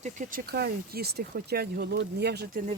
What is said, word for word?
Таке чекають, їсти хочуть, голодні. Як же ти не